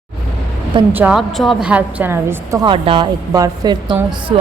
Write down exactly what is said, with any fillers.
Punjab job help channel ਵਿੱਚ ਤੁਹਾਡਾ ਇੱਕ ਵਾਰ ਫਿਰ ਤੋਂ